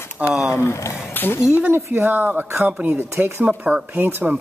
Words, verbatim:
Um, and even if you have a company that takes them apart, paints them, and